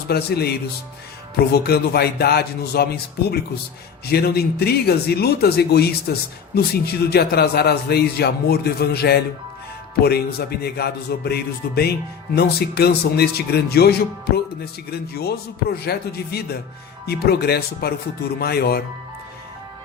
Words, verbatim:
brasileiros, provocando vaidade nos homens públicos, gerando intrigas e lutas egoístas no sentido de atrasar as leis de amor do Evangelho. Porém, os abnegados obreiros do bem não se cansam neste grandioso, neste grandioso projeto de vida e progresso para o futuro maior.